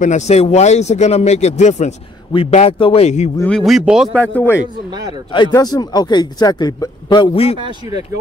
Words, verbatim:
And I say, why is it going to make a difference? We backed away. He, we, we both backed away. It doesn't matter. It doesn't. Okay, exactly. But, but we.